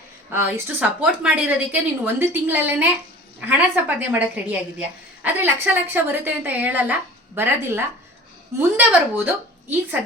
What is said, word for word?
ಇಷ್ಟು ಸಪೋರ್ಟ್ ಮಾಡಿರೋದಕ್ಕೆ ನೀನು ಒಂದು ತಿಂಗಳಲ್ಲೇ ಹಣ ಸಂಪಾದನೆ ಮಾಡೋಕ್ಕೆ ರೆಡಿ ಆಗಿದೆಯಾ. ಆದರೆ ಲಕ್ಷ ಲಕ್ಷ ಬರುತ್ತೆ ಅಂತ ಹೇಳಲ್ಲ, ಬರೋದಿಲ್ಲ, ಮುಂದೆ ಬರ್ಬೋದು. ಈಗ ಸದ್ಯ